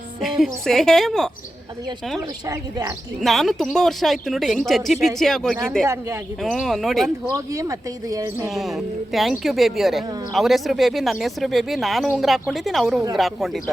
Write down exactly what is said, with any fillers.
Same. ನಾನು ತುಂಬಾ ವರ್ಷ ಆಯ್ತು ನೋಡಿ ಹೆಂಗ್ ಚಚ್ಚಿ ಪಿಚ್ಚಿ ಆಗೋಗಿದೆ. ಹ್ಞೂ ನೋಡಿ ಹೋಗಿ ಮತ್ತೆ ಇದು ಥ್ಯಾಂಕ್ ಯು ಬೇಬಿ ಅವರೇ. ಅವ್ರ ಹೆಸರು ಬೇಬಿ, ನನ್ನ ಹೆಸರು ಬೇಬಿ. ನಾನು ಉಂಗುರ ಹಾಕೊಂಡಿದ್ದೀನಿ, ಅವರು ಉಂಗುರ ಹಾಕೊಂಡಿದ್ದಾರೆ.